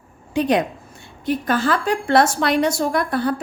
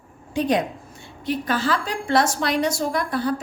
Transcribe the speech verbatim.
ठीक है, कि कहाँ पे प्लस माइनस होगा, कहाँ पे